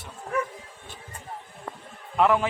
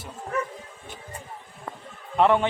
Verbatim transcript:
Araw ngayon